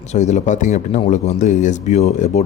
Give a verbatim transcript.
so இதில் பார்த்தீங்க அப்படின்னா உங்களுக்கு வந்து எஸ்பிஓ அபவுட்